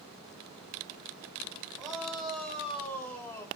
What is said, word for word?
(no speech)